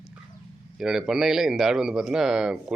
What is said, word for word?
என்னுடைய பண்ணையில் இந்த ஆடு வந்து பார்த்தீங்கன்னா